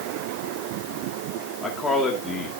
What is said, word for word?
I call it the